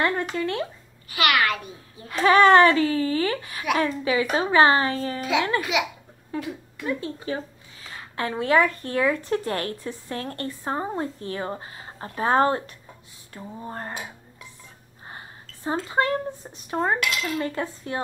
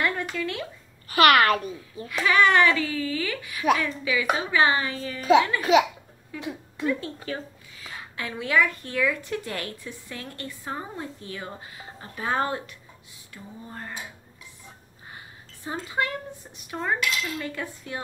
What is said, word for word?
And what's your name? Hattie. Hattie. And there's Orion. Thank you. And we are here today to sing a song with you about storms. Sometimes storms can make us feel